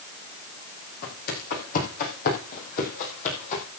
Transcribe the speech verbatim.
(no speech)